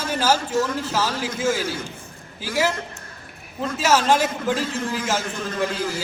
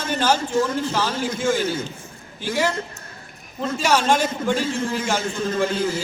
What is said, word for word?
ਦੇ ਨਾਲ ਚੋਣ ਨਿਸ਼ਾਨ ਲਿਖੇ ਹੋਏ ਨੇ। ਠੀਕ ਹੈ, ਹੁਣ ਧਿਆਨ ਨਾਲ ਇੱਕ ਬੜੀ ਜ਼ਰੂਰੀ ਗੱਲ ਸੁਣਨ ਵਾਲੀ ਹੋਈ ਹੈ।